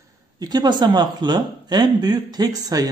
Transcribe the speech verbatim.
iki basamaklı en büyük tek sayı